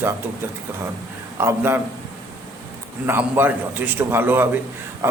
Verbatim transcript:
জাতক জাতিকা হন, আপনার নাম্বার যথেষ্ট ভালো হবে।